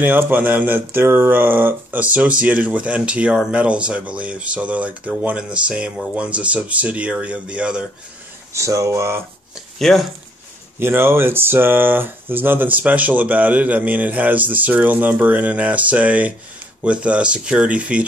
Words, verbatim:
up on them that they're uh, associated with N T R Metals, I believe. So they're like they're one and the same, where one's a subsidiary of the other. So uh, yeah, you know, it's uh, there's nothing special about it. I mean, it has the serial number in an assay with uh, security features.